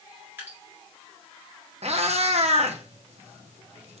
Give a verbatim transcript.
(no speech)